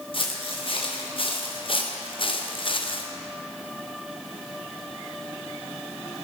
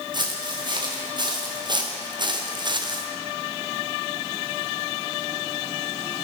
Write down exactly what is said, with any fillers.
(no speech)